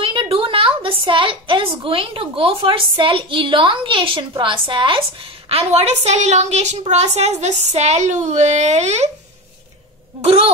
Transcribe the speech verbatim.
going to do now? The cell is going to go for cell elongation process. And what is cell elongation process? The cell will grow.